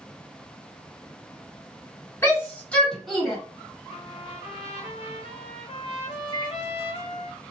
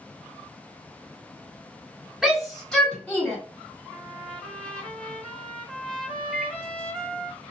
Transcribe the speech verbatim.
Mister Peanut.